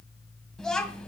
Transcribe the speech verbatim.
Yes.